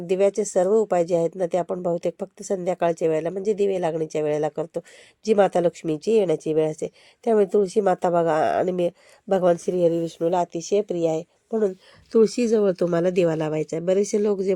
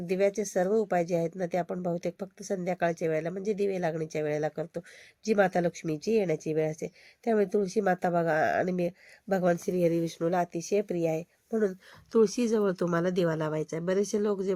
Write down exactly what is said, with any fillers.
दिव्याचे सर्व उपाय जे आहेत ना ते आपण बहुतेक फक्त संध्याकाळच्या वेळेला म्हणजे दिवे लागण्याच्या वेळेला करतो, जी माता लक्ष्मीची येण्याची वेळ असते. त्यामुळे तुळशी माता बघा आणि मी भगवान श्री हरी विष्णूला अतिशय प्रिय आहे, म्हणून तुळशीजवळ तुम्हाला दिवा लावायचा आहे. बरेचसे लोक जे